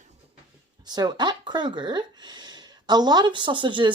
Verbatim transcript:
So at Kroger, a lot of sausages